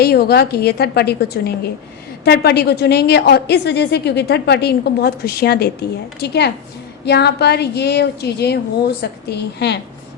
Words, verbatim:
यही होगा कि ये थर्ड पार्टी को चुनेंगे थर्ड पार्टी को चुनेंगे और इस वजह से क्योंकि थर्ड पार्टी इनको बहुत खुशियाँ देती है, ठीक है। यहाँ पर ये चीज़ें हो सकती हैं।